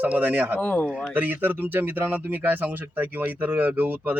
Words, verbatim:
समाधानी आहात. तर इतर तुमच्या मित्रांना तुम्ही काय सांगू शकता किंवा इतर गहू उत्पादक